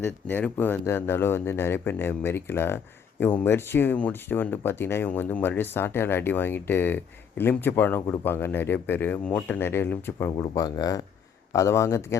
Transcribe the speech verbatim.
இந்த நெருப்பு வந்து அந்த அளவு வந்து நிறைய பேர் நெ மெரிக்கலாம். இவங்க மெரிச்சு முடிச்சுட்டு வந்து பார்த்திங்கன்னா இவங்க வந்து மறுபடியும் சாட்டையால் அடி வாங்கிட்டு எலுமிச்சை பழம் கொடுப்பாங்க. நிறைய பேர் மூட்டை நிறைய எலுமிச்சை பழம் கொடுப்பாங்க. அதை வாங்கிறதுக்கே